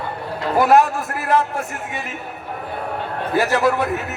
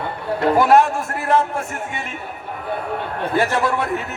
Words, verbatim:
पुन्हा दुसरी रात तशीच गेली. याच्या बरोबर ही